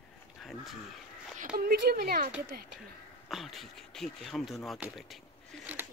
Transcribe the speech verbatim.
हाँ जी अम्मी जी मैंने आगे बैठना। हाँ ठीक है ठीक है हम दोनों आगे बैठेंगे।